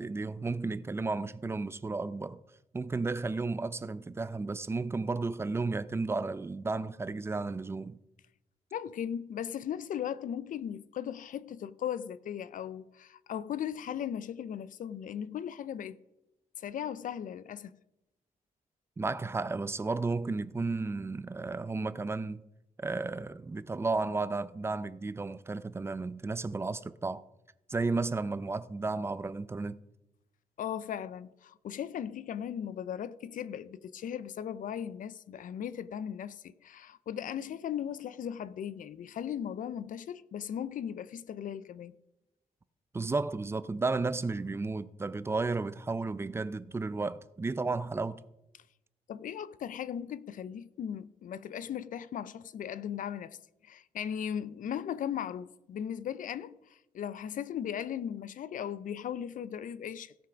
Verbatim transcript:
ايديهم، ممكن يتكلموا عن مشاكلهم بصورة اكبر. ممكن ده يخليهم اكثر انفتاحا، بس ممكن برضو يخليهم يعتمدوا على الدعم الخارجي زيادة عن اللزوم. ممكن، بس في نفس الوقت ممكن يفقدوا حتة القوة الذاتية أو أو قدرة حل المشاكل بنفسهم، لأن كل حاجة بقت سريعة وسهلة للأسف. معاك حق، بس برضه ممكن يكون آه، هم كمان آه، بيطلعوا أنواع دع- دعم جديدة ومختلفة تماما تناسب العصر بتاعهم، زي مثلا مجموعات الدعم عبر الإنترنت. اه فعلا. وشايفة إن في كمان مبادرات كتير بقت بتتشهر بسبب وعي الناس بأهمية الدعم النفسي، وده أنا شايفة إن هو سلاح ذو حدين، يعني بيخلي الموضوع منتشر بس ممكن يبقى فيه استغلال كمان. بالظبط بالظبط، الدعم النفسي مش بيموت، ده بيتغير وبيتحول وبيجدد طول الوقت، دي طبعا حلاوته. طب ايه اكتر حاجة ممكن تخليك م- ما تبقاش مرتاح مع شخص بيقدم دعم نفسي؟ يعني مهما كان معروف بالنسبة لي انا، لو حسيت انه بيقلل من مشاعري او بيحاول يفرض رأيه بأي شكل.